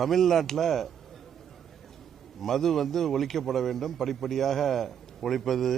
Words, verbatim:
தமிழ்நாட்டில் மது வந்து ஒழிக்கப்பட வேண்டும், படிப்படியாக ஒழிப்பது